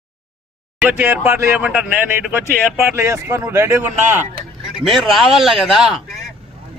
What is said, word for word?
వచ్చి ఏర్పాట్లు చేయమంటారు. నేను ఇటుకొచ్చి ఏర్పాట్లు చేసుకొని రెడీగా ఉన్నా, మీరు రావాల కదా.